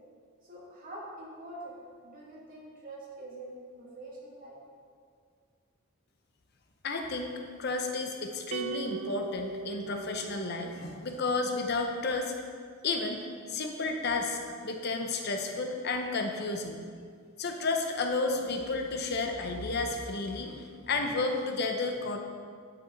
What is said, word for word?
So, how important do you think trust is in professional life? I think trust is extremely important in professional life because without trust, even simple tasks become stressful and confusing. So, trust allows people to share ideas freely and work together